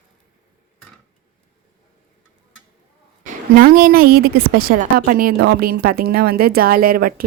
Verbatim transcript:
நாங்கள் என்ன ஈதுக்கு ஸ்பெஷலாக பண்ணியிருந்தோம் அப்படின்னு பார்த்தீங்கன்னா வந்து ஜாலர் வட்டல்